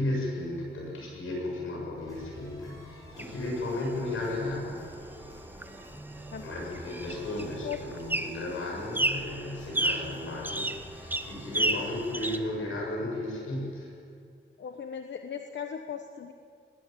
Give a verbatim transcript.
U S B'nin tabii ki işte yerini okumak var U S B'nin. İki ve tornado ilerlenen. Ma questo intervallo si lascia immagini. İki ve tornado ilerlenen. Ok, mas nesse caso eu posso